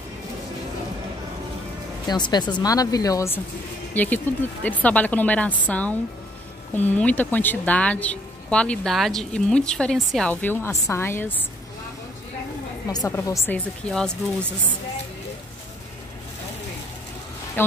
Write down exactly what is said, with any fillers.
Tem umas peças maravilhosas. E aqui tudo eles trabalham com numeração, com muita quantidade, qualidade e muito diferencial, viu? As saias. Vou mostrar pra vocês aqui, ó, as blusas.